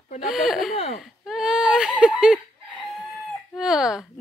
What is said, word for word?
Kenapa kena?